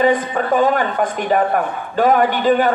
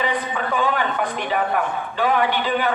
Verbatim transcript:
Pertolongan pasti datang, doa didengar.